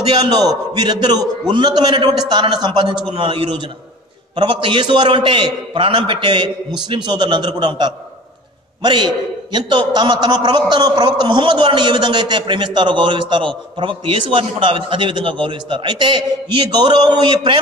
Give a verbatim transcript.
హృదయాల్లో వీరిద్దరూ ఉన్నతమైనటువంటి స్థానాన్ని సంపాదించుకున్నారు. ఈ రోజున ప్రవక్త యేసువారు అంటే ప్రాణం పెట్టే ముస్లిం సోదరులు అందరూ కూడా ఉంటారు. మరి ఎంతో తమ తమ ప్రవక్తను ప్రవక్త ముహమ్మద్ వారిని ఏ విధంగా అయితే ప్రేమిస్తారో గౌరవిస్తారో ప్రవక్త యేసు వారిని కూడా అదే విధంగా గౌరవిస్తారు. అయితే ఈ గౌరవము ఈ ప్రేమ